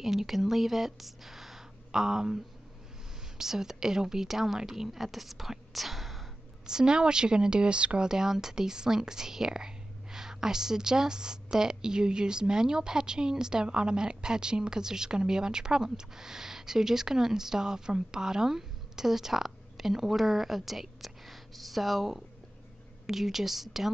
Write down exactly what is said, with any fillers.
and you can leave it. Um, so it'll be downloading at this point. So now what you're going to do is scroll down to these links here. I suggest that you use manual patching instead of automatic patching because there's going to be a bunch of problems. So you're just going to install from bottom to the top in order of date. So you just download